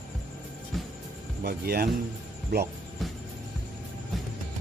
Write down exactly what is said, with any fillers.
bagian blok.